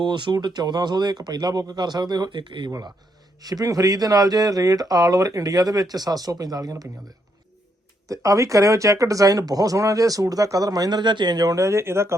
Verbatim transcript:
ਦੋ ਸੂਟ ਚੌਦਾਂ ਸੌ ਦੇ, ਇੱਕ ਪਹਿਲਾਂ ਬੁੱਕ ਕਰ ਸਕਦੇ ਹੋ, ਇੱਕ ਇਹ ਵਾਲਾ। ਸ਼ਿਪਿੰਗ ਫਰੀ ਦੇ ਨਾਲ ਜੇ। ਰੇਟ ਆਲ ਓਵਰ ਇੰਡੀਆ ਦੇ ਵਿੱਚ ਸੱਤ ਸੌ ਪੰਤਾਲੀਆਂ ਰੁਪਈਆਂ ਦੇ। ਤੇ ਆ ਵੀ ਕਰਿਓ ਚੈੱਕ, ਡਿਜ਼ਾਈਨ ਬਹੁਤ ਸੋਹਣਾ ਜੇ। ਸੂਟ ਦਾ ਕਲਰ ਮਾਈਨਰ ਜਿਹਾ ਚੇਂਜ ਆਉਣ ਡਿਆ ਜੇ। ਇਹਦਾ